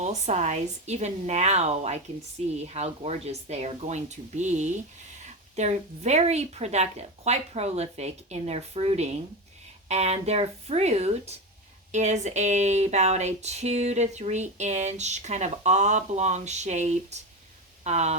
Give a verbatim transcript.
full size. Even now I can see how gorgeous they are going to be. They're very productive, quite prolific in their fruiting, and their fruit is a, about a two to three inch kind of oblong shaped um,